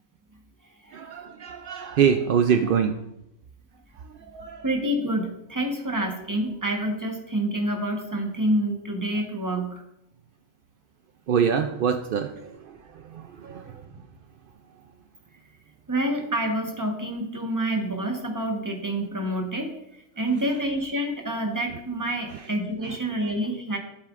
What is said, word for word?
Hey, how's it going? Pretty good. Thanks for asking. I was just thinking about something today at work. Oh yeah, what's that? Well, I was talking to my boss about getting promoted, and they mentioned uh, that my education really helped.